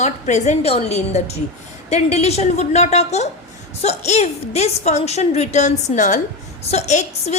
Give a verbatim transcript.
not present only in the tree, then deletion would not occur. So if this function returns null, so x will